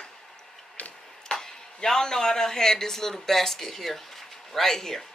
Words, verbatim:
Y'all know I done had this little basket here, right here.